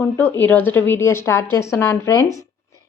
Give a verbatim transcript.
ఉంటూ ఈ రోజు వీడియో స్టార్ట్ చేస్తున్నాను ఫ్రెండ్స్.